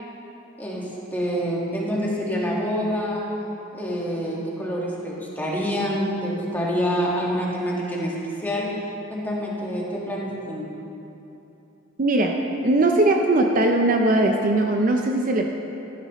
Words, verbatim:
este, ¿en dónde sería la boda? Eh, ¿qué colores te gustarían? ¿Te gustaría alguna temática en especial? Cuéntame qué, qué planes tienes. Mira, no sería como tal una boda de destino, o no sé si se le